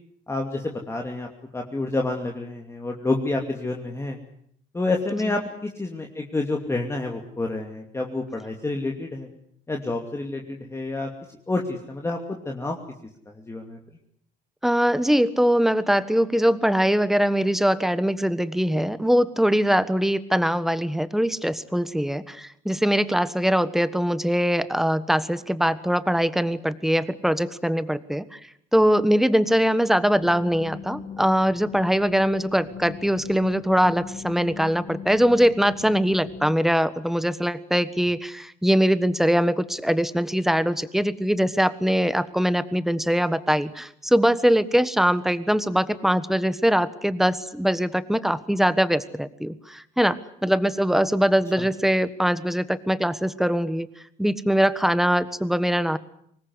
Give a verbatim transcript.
आप जैसे बता रहे हैं, आप तो काफ़ी ऊर्जावान लग रहे हैं और लोग भी आपके जीवन में हैं। तो ऐसे में जी। आप किस चीज़ में एक जो प्रेरणा है वो खो रहे हैं? क्या वो पढ़ाई से रिलेटेड है या जॉब से रिलेटेड है या किसी और चीज़ का? मतलब आपको तनाव किस चीज़ का है जीवन में फिर? अ, जी, तो मैं बताती हूँ कि जो पढ़ाई वग़ैरह मेरी जो एकेडमिक ज़िंदगी है, वो थोड़ी ज़्या थोड़ी तनाव वाली है, थोड़ी स्ट्रेसफुल सी है। जैसे मेरे क्लास वग़ैरह होते हैं तो मुझे अ, क्लासेस के बाद थोड़ा पढ़ाई करनी पड़ती है या फिर प्रोजेक्ट्स करने पड़ते हैं। तो मेरी दिनचर्या में ज़्यादा बदलाव नहीं आता और जो पढ़ाई वग़ैरह मैं जो कर करती हूँ उसके लिए मुझे थोड़ा अलग से समय निकालना पड़ता है, जो मुझे इतना अच्छा नहीं लगता। मेरा तो मुझे ऐसा लगता है कि ये मेरी दिनचर्या में कुछ एडिशनल चीज़ ऐड हो चुकी है, जी क्योंकि जैसे आपने आपको मैंने अपनी दिनचर्या बताई, सुबह से लेके शाम तक एकदम सुबह के पाँच बजे से रात के दस बजे तक मैं काफ़ी ज़्यादा व्यस्त रहती हूँ, है ना? मतलब मैं सुबह सुबह दस अच्छा। बजे से पाँच बजे तक मैं क्लासेस करूँगी, बीच में मेरा खाना सुबह मेरा ना